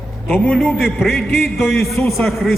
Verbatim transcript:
Тому, люди, прийдіть до Ісуса Христа.